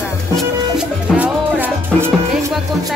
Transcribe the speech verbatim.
Ahora vengo a contar